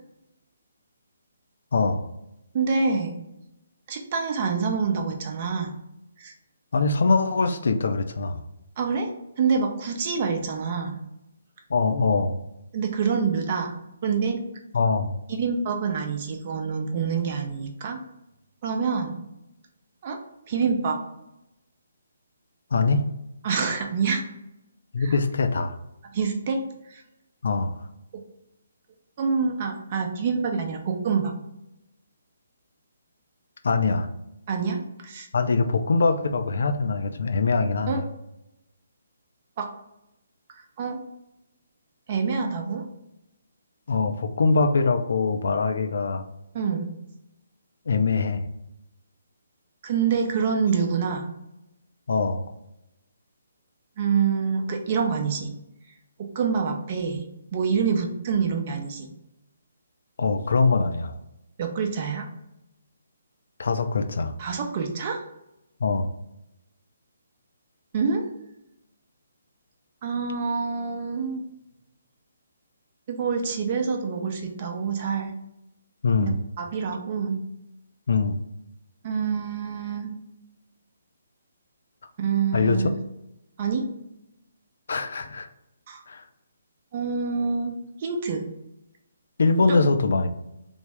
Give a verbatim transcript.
어. 근데 식당에서 안 사 먹는다고 했잖아. 아니, 사 먹을 수도 있다 그랬잖아. 아, 그래? 근데 막 굳이 말했잖아. 어, 어, 근데 그런 류다. 그런데 어. 비빔밥은 아니지. 그거는 볶는 게 아니니까. 그러면, 어? 비빔밥. 아니? 아니야? 비슷비슷해, 다. 비슷해? 어. 볶음, 아, 아, 비빔밥이 아니라 볶음밥. 아니야. 아니야? 아, 근데 이게 볶음밥이라고 해야 되나? 이게 좀 애매하긴 하네. 어? 막, 어? 애매하다고? 어, 볶음밥이라고 말하기가 응. 애매해. 근데 그런 류구나. 어, 음, 그, 이런 거 아니지. 볶음밥 앞에 뭐 이름이 붙은 이런 게 아니지. 어, 그런 건 아니야. 몇 글자야? 다섯 글자. 다섯 글자? 어, 응? 아, 이걸 집에서도 먹을 수 있다고 잘. 음, 밥이라고. 음. 음, 알려줘? 음, 아니? 어, 힌트. 좀, 일본에서도 많이